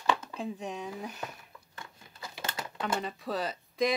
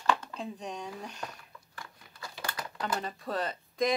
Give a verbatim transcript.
And then I'm going to put this